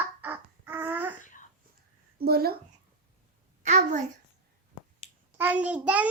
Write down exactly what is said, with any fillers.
बोलो आप बोलो।